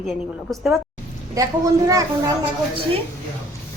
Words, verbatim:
বিরিয়ানিগুলো, বুঝতে পারছো? দেখো বন্ধুরা, এখন রান্না করছি